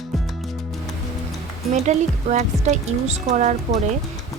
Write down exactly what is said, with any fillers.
metallic ওয়্যাক্সটা use করার পরে